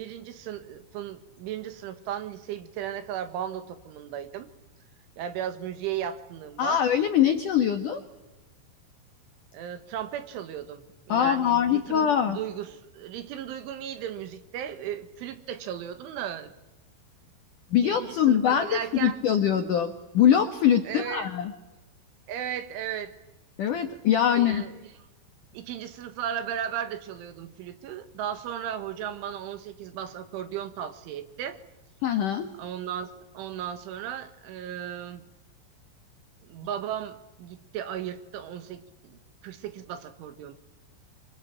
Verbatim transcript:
birinci sınıfın birinci sınıftan liseyi bitirene kadar bando takımındaydım. Yani biraz müziğe yatkınlığım var. Aa öyle mi? Ne çalıyordun? E, trompet çalıyordum. Aa yani harika. Ritim, duygus, ritim duygum iyidir müzikte. E, flüt de çalıyordum da. Biliyorsun ben de giderken... flüt çalıyordum. Blok flüt değil evet. mi? Evet, evet. Evet, yani. İkinci sınıflarla beraber de çalıyordum flütü. Daha sonra hocam bana on sekiz bas akordeon tavsiye etti. Hı hı. Ondan, ondan sonra e, babam gitti ayırttı on sekiz, kırk sekiz bas akordeon